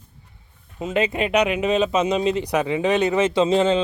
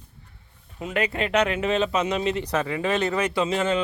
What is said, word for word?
Hyundai Creta రెండు వేల పంతొమ్మిది సారీ రెండు వేల ఇరవై తొమ్మిది నెల